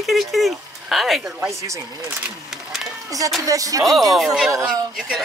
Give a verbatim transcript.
Kitty, kitty. Hi. He's using me as you. Is that the best you can oh. do for her? You can